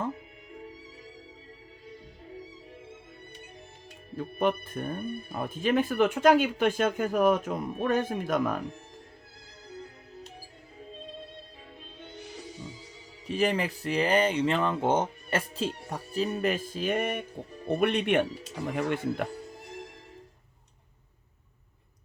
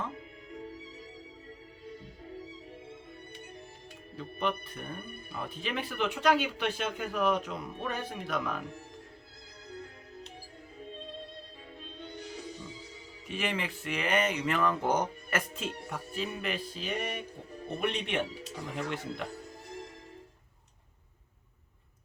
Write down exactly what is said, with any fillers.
육 버튼. 어, 디제이맥스도 초창기부터 시작해서 좀 오래 했습니다만 음, 디제이맥스의 유명한 곡 에스티 박진배 씨의 곡 오블리비언 한번 해보겠습니다.